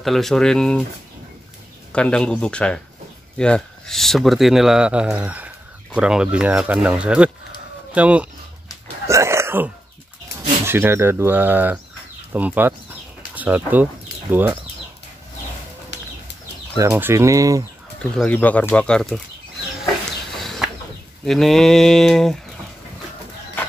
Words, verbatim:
Telusurin kandang gubuk saya. Ya, seperti inilah uh, kurang lebihnya kandang saya. Wih, nyamuk. Di sini ada dua tempat, satu, dua. Yang sini tuh lagi bakar-bakar tuh. Ini